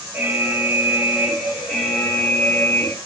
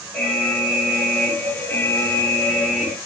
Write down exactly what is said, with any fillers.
(no speech)